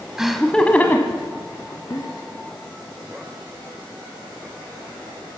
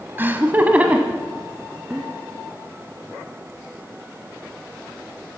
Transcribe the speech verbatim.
(no speech)